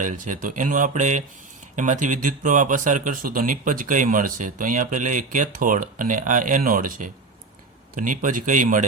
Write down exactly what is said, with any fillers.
છે તો એનું આપણે એમાંથી વિદ્યુત પ્રવાહ પસાર કરશું તો નિપજ કઈ મળશે? તો અહીંયા આપણે લઈએ કેથોડ અને આ એનોડ છે, તો નિપજ કઈ મળે?